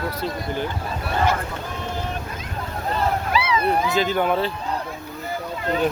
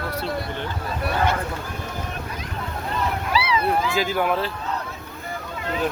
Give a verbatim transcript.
পড়ছে উপকূলে ভিজে দিল আমারে